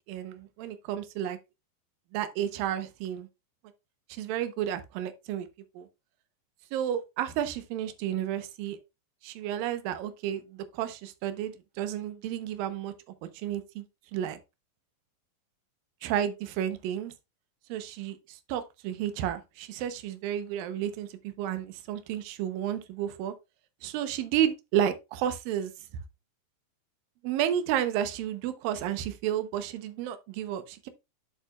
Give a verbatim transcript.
in when it comes to like that H R theme. When- She's very good at connecting with people. So after she finished the university, she realized that okay, the course she studied doesn't didn't give her much opportunity to like try different things. So she stuck to H R. She said she's very good at relating to people and it's something she want to go for. So she did like courses many times that she would do course and she failed, but she did not give up. She kept